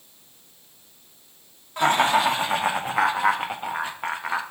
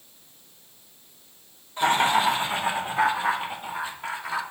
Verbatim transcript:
(no speech)